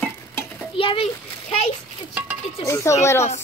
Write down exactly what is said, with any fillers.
You haven't tasted it's, it's a It's a little